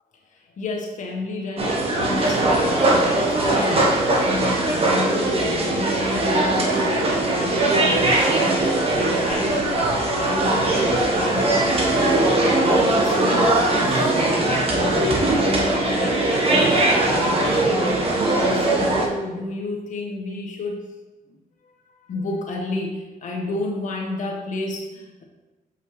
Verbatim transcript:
Yes, family run restaurants make the best food, and cooking together makes meals memorable. Sharing recipes and sharing food makes cooking more fun and happy. So, do you think we should book early? I don't want the place